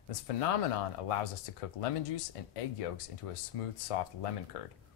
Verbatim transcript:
This phenomenon allows us to cook lemon juice and egg yolks into a smooth, soft lemon curd.